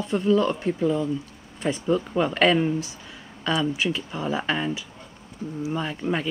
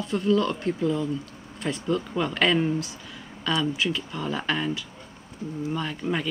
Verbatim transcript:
Off of a lot of people on Facebook, well, Ems, um, Trinket Parlour and Mag Maggie.